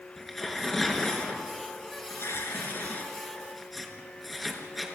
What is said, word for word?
(no speech)